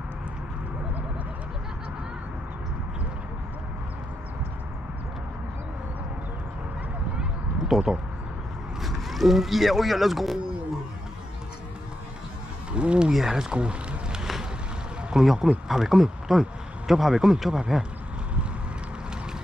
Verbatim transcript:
To, to. Oh yeah, oh yeah, let's go. Oh yeah, let's go. Come here, come here, pha về, come here, tôi cho pha về, come here, cho pha về.